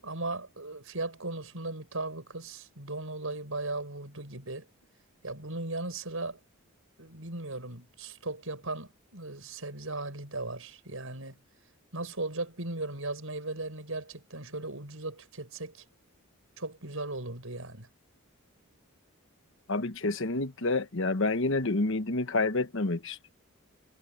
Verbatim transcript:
Ama e, fiyat konusunda mutabıkız. Don olayı bayağı vurdu gibi. Ya bunun yanı sıra e, bilmiyorum, stok yapan e, sebze hali de var. Yani nasıl olacak bilmiyorum. Yaz meyvelerini gerçekten şöyle ucuza tüketsek çok güzel olurdu yani. Abi kesinlikle ya, ben yine de ümidimi kaybetmemek istiyorum.